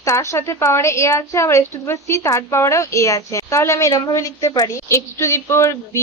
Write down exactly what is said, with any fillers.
তার সাথে পাওয়ারে এ আছে, আবার x to the power C third পাওয়ারেও এ আছে। তাহলে আমি এরকম ভাবে লিখতে পারি x to the power B